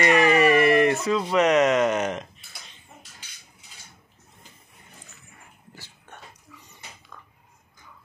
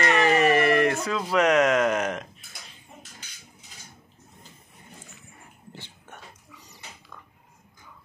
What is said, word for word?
Hey, super.